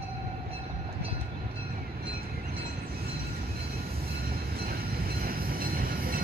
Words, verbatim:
(no speech)